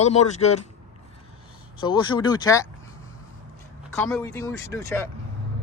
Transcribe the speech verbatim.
All the motor's good. So what should we do, chat? Comment what you think we should do, chat.